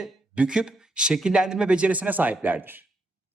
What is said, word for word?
büküp şekillendirme becerisine sahiplerdir.